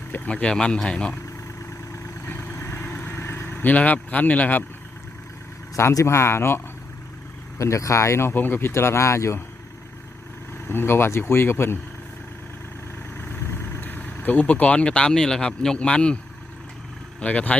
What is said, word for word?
แกะมาแก้มันให้เนาะนี่แหละครับคันนี่แหละครับสามสิบห้าเนาะเพิ่นจะขายเนาะผมก็พิจารณาอยู่ผมก็ว่าสิคุยกับเพิ่นกับอุปกรณ์ก็ตามนี่แหละครับยกมันแล้วก็ไถ